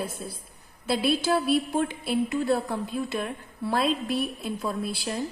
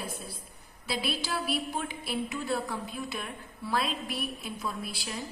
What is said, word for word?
devices. The data we put into the computer might be information,